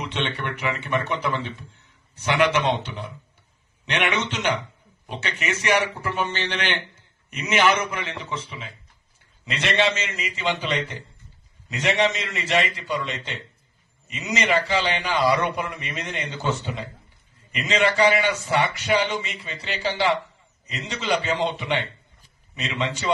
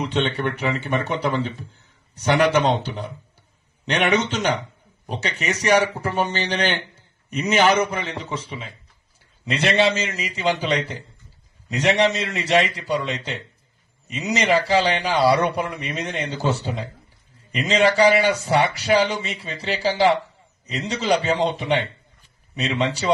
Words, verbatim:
లెక్క పెట్టడానికి మరికొంతమంది సన్నద్దమవుతున్నారు. నేను అడుగుతున్నా, ఒక కేసీఆర్ కుటుంబం మీదనే ఇన్ని ఆరోపణలు ఎందుకు వస్తున్నాయి? నిజంగా మీరు నీతివంతులైతే, నిజంగా మీరు నిజాయితీ పరులైతే ఇన్ని రకాలైన ఆరోపణలు మీ మీదనే ఎందుకు వస్తున్నాయి? ఇన్ని రకాలైన సాక్ష్యాలు మీకు వ్యతిరేకంగా ఎందుకు లభ్యమవుతున్నాయి? మీరు మంచి